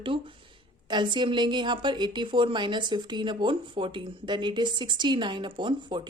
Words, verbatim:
To LCM लेंगे यहाँ पर, eighty four minus fifteen upon fourteen, then it is sixty nine upon fourteen.